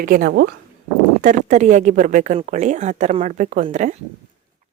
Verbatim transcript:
ಗೆ ನಾವು ತರ್ತರಿಯಾಗಿ ಬರ್ಬೇಕು ಅನ್ಕೊಳ್ಳಿ. ಆ ಥರ ಮಾಡಬೇಕು ಅಂದರೆ